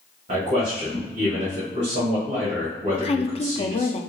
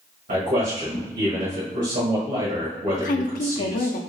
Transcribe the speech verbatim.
I question, even if it were somewhat lighter, whether you I'm could thinking seize.